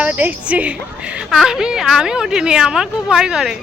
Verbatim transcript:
দেখছি আমি আমি উঠিনি, আমার খুব ভয় করে।